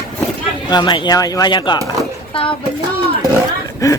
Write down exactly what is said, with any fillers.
ว่าไม่ยังว่ายังเกาะสตรอเบอรี่